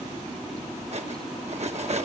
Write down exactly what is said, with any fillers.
(no speech)